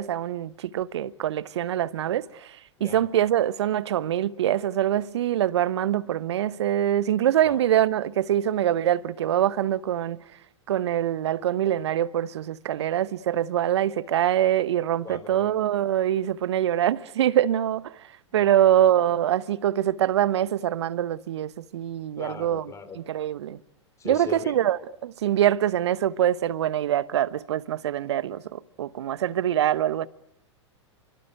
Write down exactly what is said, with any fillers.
a un chico que colecciona las naves y son Ya. piezas, son ocho mil piezas o algo así, las va armando por meses. Incluso hay un Wow. video, ¿no?, que se hizo mega viral porque va bajando con, con el halcón milenario por sus escaleras y se resbala y se cae y rompe Wow. todo y se pone a llorar así de no. Pero así como que se tarda meses armándolos y es así Claro, algo claro. increíble. Sí, Yo creo sí, a que si, lo- mí. si inviertes en eso puede ser buena idea acá, después, no sé, venderlos o, o como hacerte viral o algo